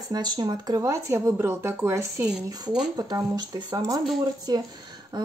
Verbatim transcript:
Начнем открывать. Я выбрала такой осенний фон, потому что и сама Дороти